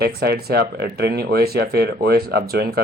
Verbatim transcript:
tech side से आप trainee OS या फिर ओएस आप ज्वाइन कर